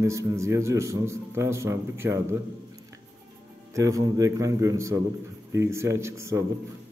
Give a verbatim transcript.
isminizi yazıyorsunuz. Daha sonra bu kağıdı telefonunuzda ekran görüntüsü alıp, bilgisayar çıktısı alıp